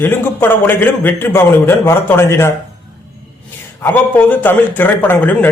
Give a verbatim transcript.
தெலுங்கு பட உலகிலும் வெற்றி பாவனையுடன் வரத் தொடங்கினார். அவ்வப்போது தமிழ் திரைப்படங்களிலும்